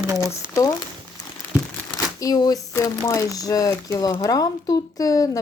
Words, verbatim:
дев'яносто. І ось майже кілограм тут на